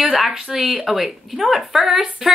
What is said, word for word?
It was actually, oh wait, you know what, first, first